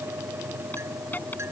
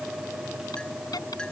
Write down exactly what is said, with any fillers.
(no speech)